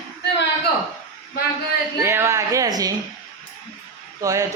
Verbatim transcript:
વાગો વાગો એટલે એ વાગે છે તો એ